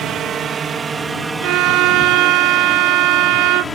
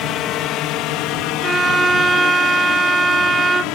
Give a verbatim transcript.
(no speech)